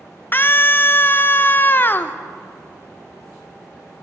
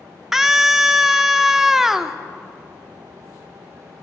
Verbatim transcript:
(no speech)